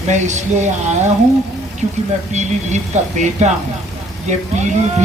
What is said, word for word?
मैं इसलिए आया हूँ क्योंकि मैं पीलीभीत का बेटा हूँ। ये पीलीभीत